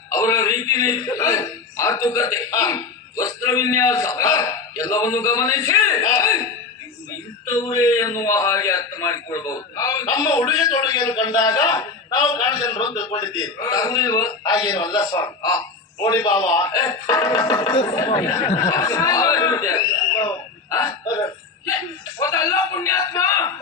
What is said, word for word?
ಅವರ ರೀತಿ ಆರ್ಥಿಕತೆ ವಸ್ತ್ರವಿನ್ಯಾಸ ಎಲ್ಲವನ್ನು ಗಮನಿಸಿ ಇಂಥವರೇ ಎನ್ನುವ ಹಾಗೆ ಅರ್ಥ ಮಾಡಿಕೊಳ್ಬಹುದು. ನಮ್ಮ ಉಡುಗೆ ತೊಡುಗೆಯನ್ನು ಕಂಡಾಗ ನಾವು ಕಾಣಿಸಲು ತಿಳ್ಕೊಂಡಿದ್ದೀವಿ. ಹಾಗೇನು ಅಲ್ಲ ಸ್ವಾಮಿ. ನೋಡಿ ಬಾವ, ಪುಣ್ಯಾತ್ಮ